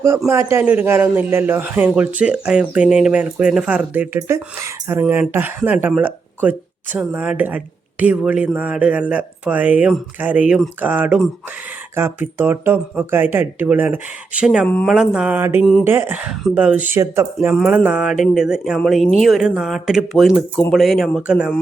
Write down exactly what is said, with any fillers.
ഇപ്പോൾ മാറ്റാൻ ഒരുങ്ങാനൊന്നും ഇല്ലല്ലോ, ഞാൻ കുളിച്ച് പിന്നെ അതിൻ്റെ മേൽക്കൂടി തന്നെ ഫർദ ഇട്ടിട്ട് ഇറങ്ങാൻ കേട്ടോ. എന്നിട്ട് നമ്മൾ കൊച്ചു നാട്, അടിപൊളി നാട്, നല്ല പുഴയും കരയും കാടും കാപ്പിത്തോട്ടം ഒക്കെ ആയിട്ട് അടിപൊളിയാണ്. പക്ഷെ നമ്മളെ നാടിൻ്റെ ഭവിഷ്യത്വം, നമ്മളെ നാടിൻ്റെത് നമ്മൾ ഇനിയൊരു നാട്ടിൽ പോയി നിൽക്കുമ്പോഴേ നമുക്ക്